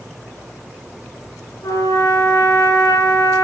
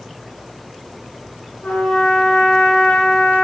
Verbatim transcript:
(no speech)